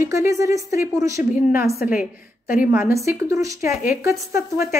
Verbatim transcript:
physically जरी स्त्री पुरुष भिन्न असले तरी मानसिक दृष्ट्या एकच तत्व त्या